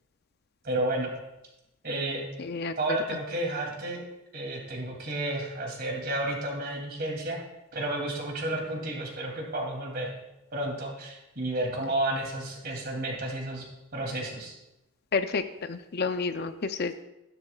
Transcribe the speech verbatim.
Pero bueno, eh, Sí, de Paola, acuerdo. tengo que dejarte, eh, tengo que hacer ya ahorita una diligencia, pero me gustó mucho hablar contigo, espero que podamos volver pronto y ver cómo van esos, esas metas y esos procesos. Perfecto, lo mismo que usted.